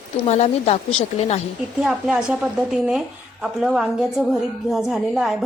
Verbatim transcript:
तुम्हाला मी दाखवू शकले नाही। इथे आपल्या अशा पद्धतीने आपलं वांग्याचं भरीत झालेलं आहे।